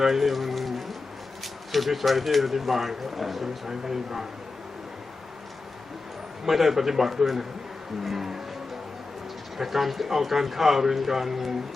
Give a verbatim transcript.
ใจเนี่ยมันสุดที่ใจที่อธิบายครับสุดที่ใจที่อธิบายไม่ได้ปฏิบัติด้วยนะครับแต่การเอาการฆ่าเป็นการ